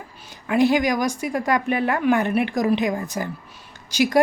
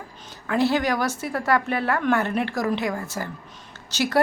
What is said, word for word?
आणि हे व्यवस्थित आता आपल्याला मॅरिनेट करून ठेवायचं आहे. चिकन